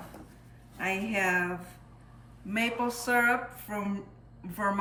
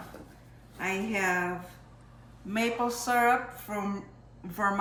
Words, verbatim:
I have maple syrup from Vermont.